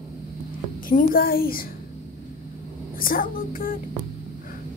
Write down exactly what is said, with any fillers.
Can you guys, does that look good?